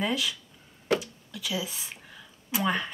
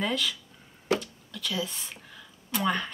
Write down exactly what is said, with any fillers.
finish, which is mwah.